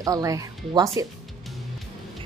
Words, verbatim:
oleh wasit.